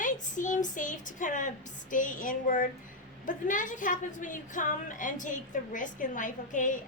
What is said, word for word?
It seems safe to kind of stay inward, but the magic happens when you come and take the risk in life, okay?